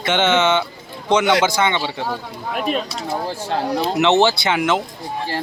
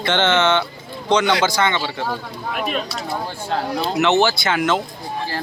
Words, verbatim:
तर phone number सांगा बरं का भाऊ. नव्वद शहाण्णव